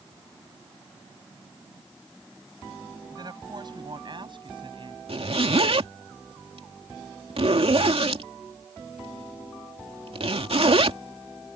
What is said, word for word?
Then of course we won't ask you to eat.